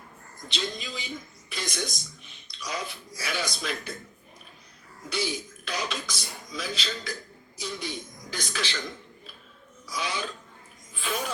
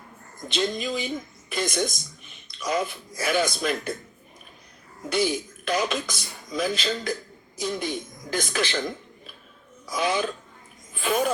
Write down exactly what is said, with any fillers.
genuine cases of harassment. The topics mentioned in the discussion are four